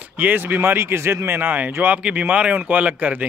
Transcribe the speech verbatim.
ये इस बीमारी की ज़िद में ना आए। जो आपके बीमार हैं उनको अलग कर दें।